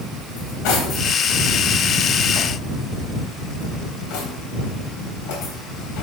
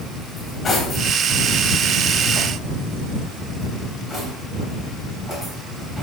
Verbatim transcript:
(no speech)